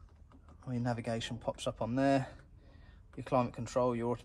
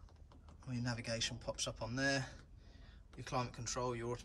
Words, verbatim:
All your navigation pops up on there, your climate control, your